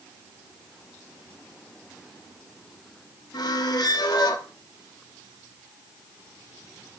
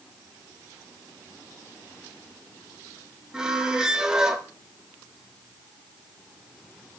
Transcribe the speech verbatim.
(no speech)